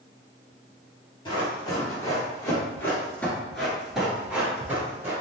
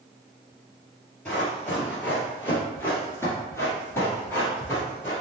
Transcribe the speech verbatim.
(no speech)